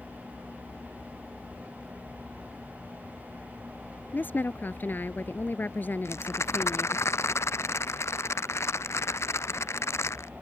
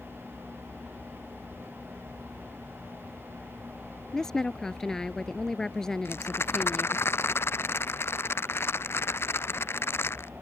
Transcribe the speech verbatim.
Miss Meadowcroft and I were the only representatives of the family.